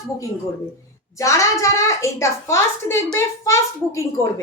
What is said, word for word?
Booking করবে। যারা যারা এইটা ফার্স্ট দেখবে ফার্স্ট বুকিং করবে।